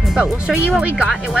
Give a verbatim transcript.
But we'll show you what we got. It was